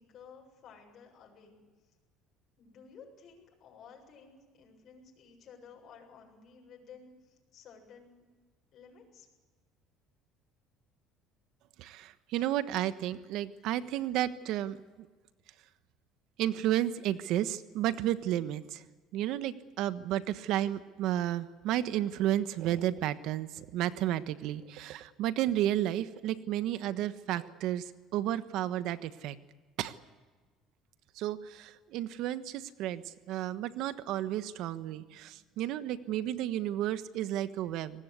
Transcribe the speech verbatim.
uh, farther away. Do you think all things influence each other or only within certain limits? You know what I think? Like, I think that um, influence exists, but with limits. You know, like a butterfly uh, might influence weather patterns mathematically, but in real life, like many other factors, overpower that effect. So influence just spreads, uh, but not always strongly. You know, like maybe the universe is like a web,